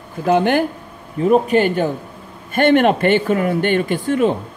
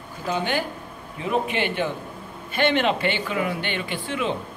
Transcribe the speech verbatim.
그 다음에 요렇게 이제 햄이나 베이컨을 하는데 이렇게 썰어.